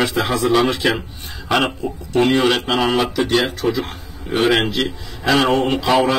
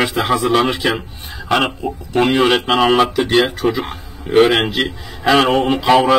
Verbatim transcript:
İşte hazırlanırken hani konuyu öğretmen anlattı diye çocuk, öğrenci hemen onu kavradı.